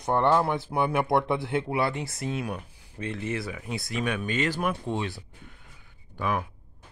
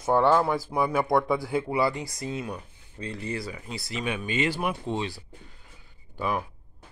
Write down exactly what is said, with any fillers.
falar, mas a minha porta tá desregulada em cima. Beleza, em cima é a mesma coisa. Tá?